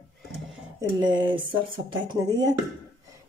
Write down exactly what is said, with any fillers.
الصلصه بتاعتنا ديت